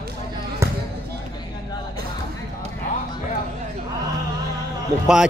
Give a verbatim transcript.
Một pha